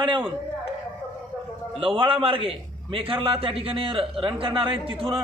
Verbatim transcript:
ठाण्याहून लव्हाळा मार्गे मेखरला त्या ठिकाणी रन करणार आहेत, तिथून